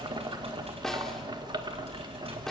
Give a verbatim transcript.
(no speech)